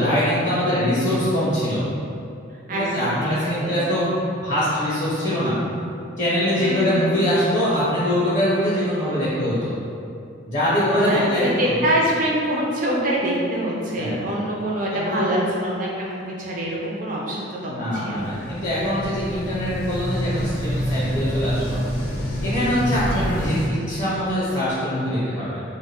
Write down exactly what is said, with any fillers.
আগে কিন্তু আমাদের রিসোর্স কম ছিল। ঠিক আছে? আপনার কাছে কিন্তু এত ভাস্ট রিসোর্স ছিল না। চ্যানেলে যে কয়টা মুভি আসতো আপনাকে ওই কয়টার মধ্যে যেকোনোভাবে দেখতে হতো। যা দিয়ে বোঝা যেত যে রাইট, ডেটা স্পেন্ড করছে ওটাই দেখতে হচ্ছে। হ্যাঁ। অন্য কোনো এটা ভাল লাগছে না, অন্য একটা মুভি ছাড়ি এরকম কোনো অপশন তো না, তখন ছিল না। না। কিন্তু এখন হচ্ছে যে ইন্টারনেটের কল্যাণে যে একটা স্ট্রিমিং সাইট গুলো চলে আসলো। এখানে হচ্ছে আপনি আপনার নিজের ইচ্ছা মতো সার্চ করে মুভি দেখতে পারবেন।